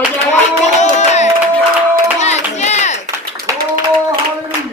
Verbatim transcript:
Yes, yes.